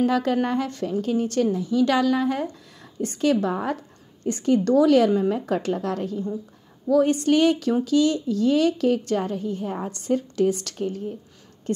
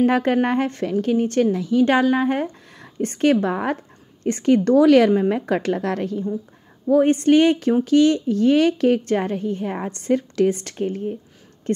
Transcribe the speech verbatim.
ठंडा करना है, फैन के नीचे नहीं डालना है। इसके बाद इसकी दो लेयर में मैं कट लगा रही हूँ, वो इसलिए क्योंकि ये केक जा रही है आज सिर्फ टेस्ट के लिए।